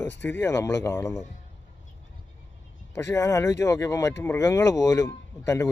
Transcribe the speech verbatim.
സ്ഥിതിയാണ് നമ്മൾ കാണുന്നത്. പക്ഷേ ഞാൻ ആലോചിച്ച് നോക്കിയപ്പോൾ മറ്റു മൃഗങ്ങൾ പോലും തൻ്റെ